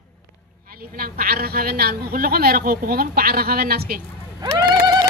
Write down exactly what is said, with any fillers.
حليفنا كعرخبنا كلكم يرخوكم كعرخبنا سكي